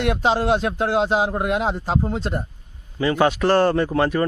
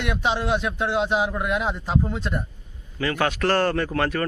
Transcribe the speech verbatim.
చెప్తారు చెప్తాడు కావచ్చు అనుకుంటారు కానీ అది తప్పు ముచ్చట. మేము ఫస్ట్ లో మీకు మంచిగా